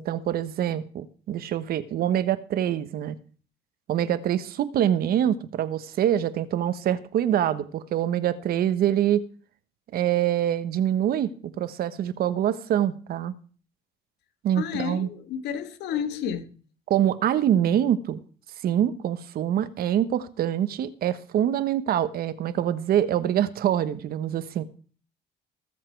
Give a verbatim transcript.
Então, por exemplo, deixa eu ver, o ômega três, né? Ômega três suplemento para você já tem que tomar um certo cuidado, porque o ômega três ele é, diminui o processo de coagulação, tá? Ah, é Então, interessante. como alimento, sim, consuma, é importante, é fundamental, é, como é que eu vou dizer? É obrigatório, digamos assim.